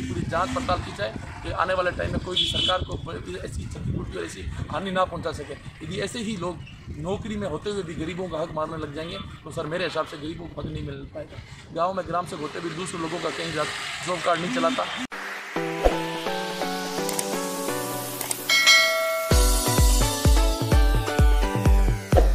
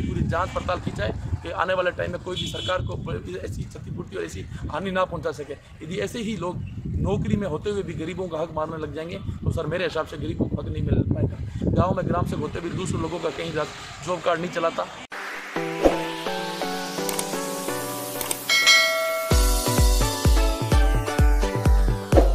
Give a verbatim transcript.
पूरी जांच पड़ताल की जाए कि आने वाले टाइम में कोई भी सरकार को ऐसी क्षतिपूर्ति और ऐसी हानि ना पहुंचा सके। यदि ऐसे ही लोग नौकरी में होते हुए भी गरीबों का हक मारने लग जाएंगे तो सर मेरे हिसाब से गरीबों को हक नहीं मिल पाएगा। गाँव में ग्राम सेवक होते भी दूसरे लोगों का कहीं जॉब कार्ड नहीं चलाता।